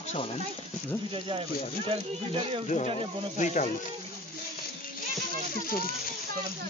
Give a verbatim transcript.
होला नि दुईटा जाए दुईटा दुईटा दुईटा बोनस दुईटा